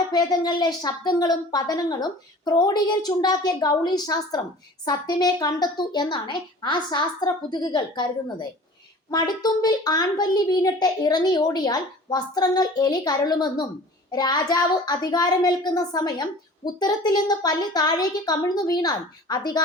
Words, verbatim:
ഭേദങ്ങളിലെ ശബ്ദങ്ങളും പതനങ്ങളും ക്രോഡീകരിച്ചുണ്ടാക്കിയ ഗൗളി ശാസ്ത്രം സത്യമേ കണ്ടെത്തൂ എന്നാണ് ആ ശാസ്ത്ര കുതുകികൾ കരുതുന്നത്. മടിത്തുമ്പിൽ ആൺപല്ലി വീണിട്ട് ഇറങ്ങിയോടിയാൽ വസ്ത്രങ്ങൾ എലി കരളുമെന്നും രാജാവ് അധികാരമേൽക്കുന്ന സമയം ഉത്തരത്തിൽ നിന്ന് പല്ലി താഴേക്ക് കമിഴ്ന്നു വീണാൽ അധികാരം